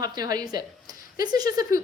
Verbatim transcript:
have to know how to use it. This is just a poop